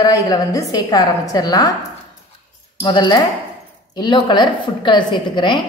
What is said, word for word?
இதுல வந்து சேர்க்க ஆரம்பிச்சிடலாம். முதல்ல yellow கலர் ஃபுட் கலர் சேர்த்துக்கிறேன்.